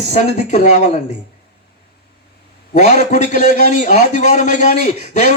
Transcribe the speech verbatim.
సన్నిధికి రావాలండి. వార కుడికలే కానీ ఆదివారమే కానీ దేవుడు